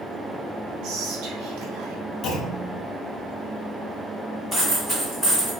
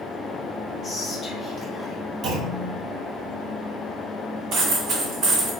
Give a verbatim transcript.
Street light.